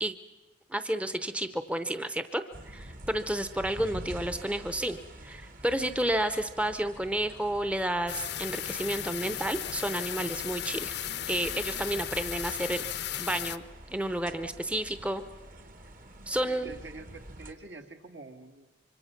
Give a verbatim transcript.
y haciéndose chichi popó encima, ¿cierto? Pero entonces por algún motivo a los conejos sí. Pero si tú le das espacio a un conejo, le das enriquecimiento ambiental, son animales muy chill. Eh, ellos también aprenden a hacer el baño en un lugar en específico. Tú le Son, enseñas, pero tú le enseñaste como un,